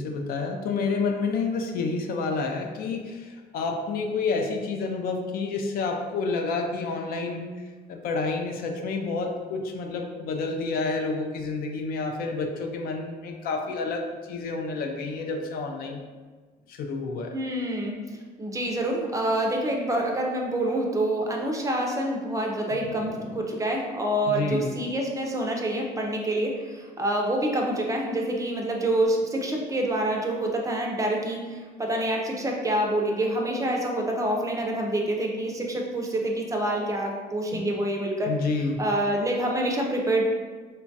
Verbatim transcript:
से बताया, तो मेरे मन में ना ये बस यही सवाल आया कि आपने कोई ऐसी चीज़ अनुभव की जिससे आपको लगा कि ऑनलाइन अ, पढ़ाई ने सच में ही बहुत कुछ मतलब बदल दिया है लोगों की ज़िंदगी में या फिर बच्चों के मन में काफ़ी अलग चीज़ें होने लग गई हैं जब से ऑनलाइन शुरू हुआ है? हुँ। जी, ज़रूर। अ, देखिए एक बार अगर मैं बोलूँ तो अनुशासन बहुत ज़्यादा ही कम हो चुका है और जो जी, सीरियसनेस होना चाहिए पढ़ने के लिए अ, वो भी कम हो चुका है। जैसे कि मतलब जो शि शिक्षक के द्वारा जो होता था ना डर कि पता नहीं आज शिक्षक क्या बोलेंगे, हमेशा ऐसा होता था ऑफ़लाइन अगर हम देखते थे कि शिक्षक पूछते थे कि सवाल क्या पूछेंगे वो ये बोलकर। जी, अ, लाइक हम हमेशा प्रिपेयर्ड